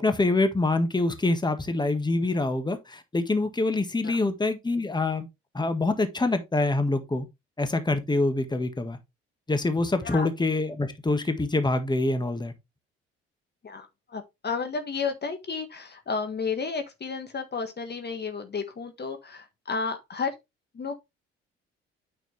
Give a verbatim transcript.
अपना फ़ेवरेट मान के उसके हिसाब से लाइफ़ जी भी रहा होगा। लेकिन वो केवल इसीलिए हाँ, होता है कि अ, हाँ, बहुत अच्छा लगता है हम लोग को, ऐसा करते हुए भी कभी-कभार। जैसे वो सब छोड़ हाँ, के आशुतोष के पीछे भाग गए एंड ऑल दैट। या अब अ, मतलब ये होता है कि अ, मेरे एक्सपीरियंस से पर्सनली मैं ये वो देखूं तो अ, हर नो